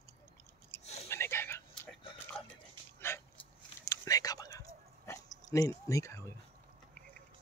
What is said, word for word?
मैं नहीं खाएगा नहीं नहीं खा पाऊंगा नहीं नहीं खाएगा।